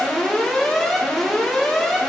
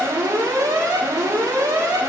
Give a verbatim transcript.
(no speech)